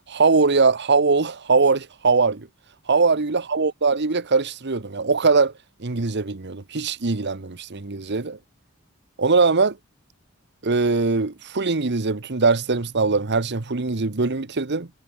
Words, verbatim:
How are ya, how ol, how are, how are you? How are you ile how old are you bile karıştırıyordum. Yani o kadar İngilizce bilmiyordum. Hiç ilgilenmemiştim İngilizceyle. Ona rağmen e, full İngilizce, bütün derslerim, sınavlarım, her şeyim full İngilizce bir bölüm bitirdim.